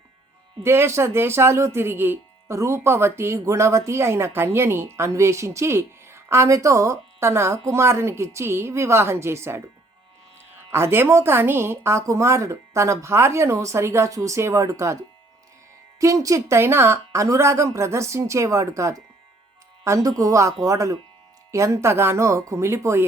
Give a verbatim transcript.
దేశ దేశాలు తిరిగి రూపవతి గుణవతి అయిన కన్యని అన్వేషించి ఆమెతో తన కుమారునికిచ్చి వివాహం చేశాడు. అదేమో కానీ ఆ కుమారుడు తన భార్యను సరిగా చూసేవాడు కాదు, కించిత్తైనా అనురాగం ప్రదర్శించేవాడు కాదు. అందుకు ఆ కోడలు ఎంతగానో కుమిలిపోయేది.